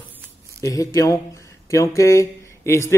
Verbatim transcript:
ਇਹ ਕਿਉਂ? ਕਿਉਂਕਿ ਇਸ ਦੇ